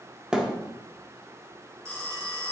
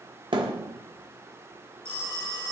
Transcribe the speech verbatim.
(no speech)